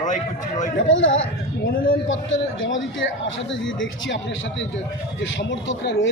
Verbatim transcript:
লড়াই করছি মনোনয়নপত্র জমা দিতে আসাতে যে দেখছি আপনার সাথে যে সমর্থকরা রয়েছে